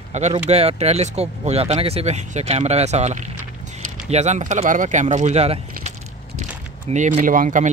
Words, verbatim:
अगर रुक गए और टेलीस्कोप हो जाता ना किसी पे, या कैमरा वैसा वाला। यजान साला बार बार कैमरा भूल जा रहा है। ये मिलवांग का मिल